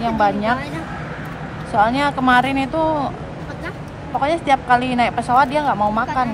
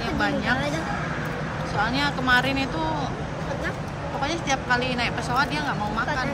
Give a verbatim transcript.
banyak. Soalnya kemarin itu pokoknya setiap kali naik pesawat dia nggak mau makan.